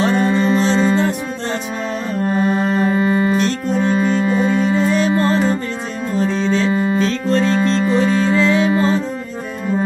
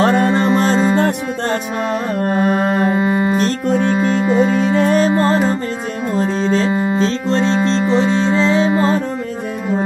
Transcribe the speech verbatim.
পরাণ আমার উদাসুদাস কি করি কি করি রে মরমে যে মরি রে কি করি কি করি রে মরমে যে